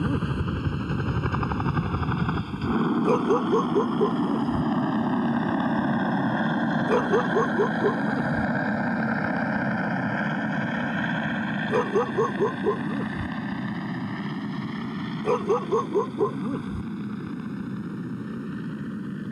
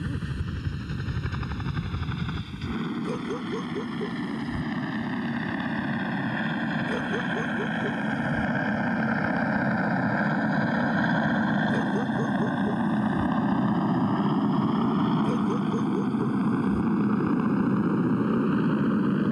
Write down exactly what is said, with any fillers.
(no speech)